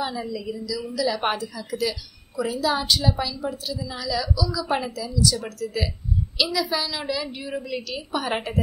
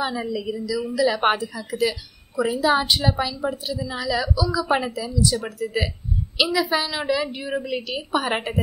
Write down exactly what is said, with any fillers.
நேர்காணல்ல இருந்து உங்களை பாதுகாக்குது. குறைந்த ஆற்றலை பயன்படுத்துறதுனால உங்க பணத்தை மிச்சப்படுத்துது. இந்த ஃபேனோட டியூரபிலிட்டி பாராட்டத்தக்கது.